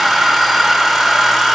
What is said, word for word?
(no speech)